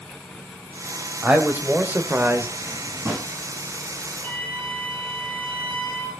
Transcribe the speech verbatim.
I was more surprised